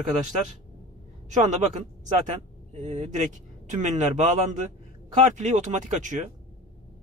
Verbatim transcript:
arkadaşlar. Şu anda bakın zaten e, direkt tüm menüler bağlandı. CarPlay otomatik açıyor.